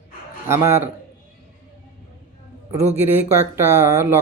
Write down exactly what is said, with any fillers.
আমার রোগীর এই কয়েকটা